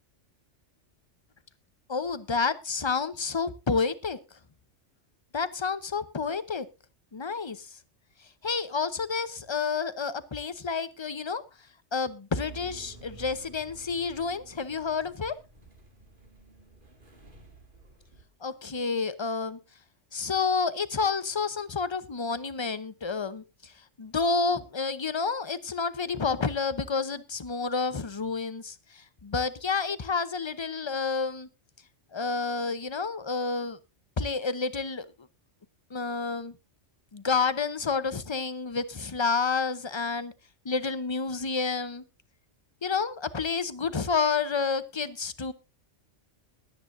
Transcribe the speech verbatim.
Oh, that sounds so poetic. That sounds so poetic. Nice. Hey, also there's uh, a, a place like, uh, you know, uh, British Residency Ruins. Have you heard of it? Okay. Um, so it's also some sort of monument. Um, though, uh, you know, it's not very popular because it's more of ruins. But yeah, it has a little, um, uh, you know, uh, play a little um, garden sort of thing with flowers and little museum, you know, a place good for uh, kids to